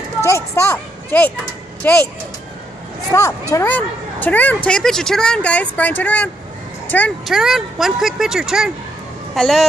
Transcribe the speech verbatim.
Jake, stop. Jake. Jake. Stop. Turn around. Turn around. Take a picture. Turn around, guys. Brian, turn around. Turn. Turn around. One quick picture. Turn. Hello.